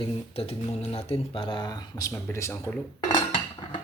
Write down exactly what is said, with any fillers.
Datin muna natin para mas mabilis ang kulo.